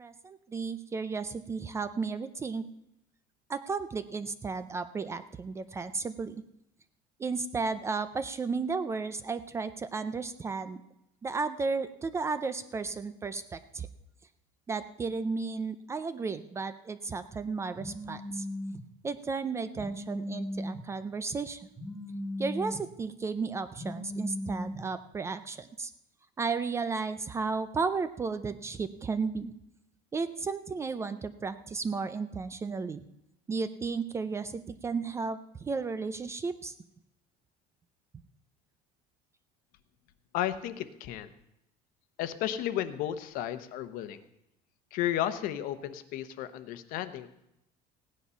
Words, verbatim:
Presently, curiosity helped me rethink a conflict instead of reacting defensively. Instead of assuming the worst, I try to understand the other to the other's person perspective. That didn't mean I agreed, but it softened my response. It turned my tension into a conversation. Curiosity gave me options instead of reactions. I realized how powerful that shift can be. It's something I want to practice more intentionally. Do you think curiosity can help heal relationships? I think it can, especially when both sides are willing. Curiosity opens space for understanding